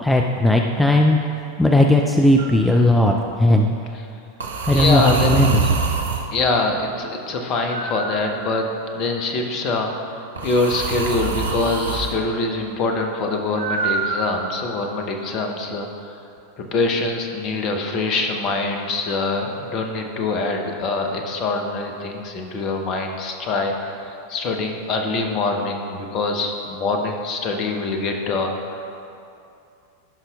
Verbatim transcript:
at night time, but I get sleepy a lot, and I don't know Yeah, how to manage it. yeah, it's it's a fine for that, but then shifts uh, your schedule because the schedule is important for the government exams. So government exams uh, preparations need a fresh minds. Uh, don't need to add uh, extraordinary things into your minds. Try studying early morning because morning study will get uh,